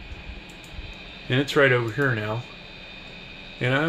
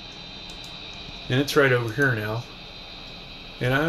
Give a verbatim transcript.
And it's right over here now. And I